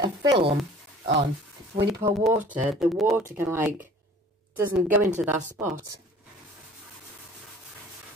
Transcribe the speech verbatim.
a film on, when you pour water, the water kind of like doesn't go into that spot.